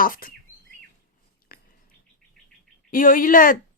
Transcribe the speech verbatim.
Aft. I o ile